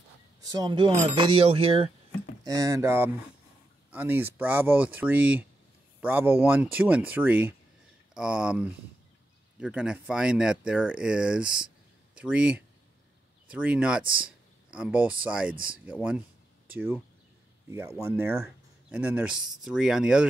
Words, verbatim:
So I'm doing a video here, and um, on these Bravo three, Bravo one, two, and three, um, you're going to find that there is three, three nuts on both sides. You got one, two, you got one there, and then there's three on the other